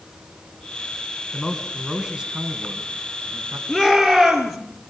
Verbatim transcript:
The most ferocious carnivore. No!